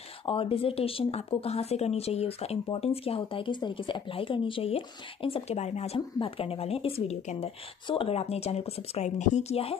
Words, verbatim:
और डिसर्टेशन आपको कहाँ से करनी चाहिए, उसका इंपॉर्टेंस क्या होता है, किस तरीके से अप्लाई करनी चाहिए, इन सब के बारे में आज हम बात करने वाले हैं इस वीडियो के अंदर। सो so, अगर आपने चैनल को सब्सक्राइब नहीं किया है